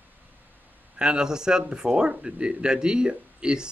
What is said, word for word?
And as I said before, the, the idea is